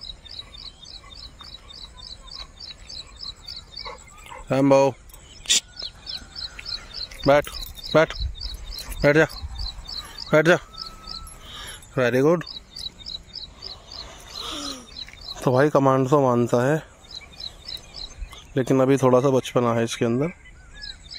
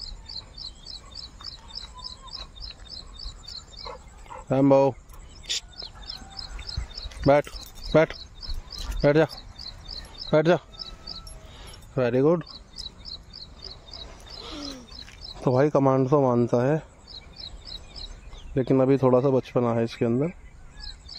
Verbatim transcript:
Rambo बैठ बैठ बैठ जा बैठ जा। Very good. तो भाई कमांड तो मानता है, लेकिन अभी थोड़ा सा बचपना है इसके अंदर।